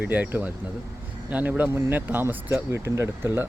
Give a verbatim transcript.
Video ആയിട്ട് വരുന്നത്. ഞാനിവിടെ മുന്നേ താമസിച്ച വീട്ടിൻ്റെ അടുത്തുള്ള